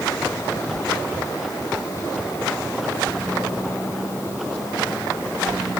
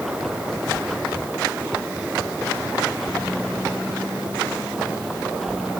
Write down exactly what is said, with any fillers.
(no speech)